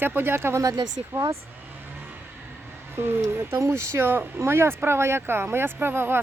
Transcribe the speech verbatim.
Ця подяка вона для всіх вас. Тому що моя справа яка? Моя справа вас